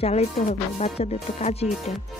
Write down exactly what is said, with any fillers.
চালাইতে হবে, বাচ্চাদের তো কাজই এটা।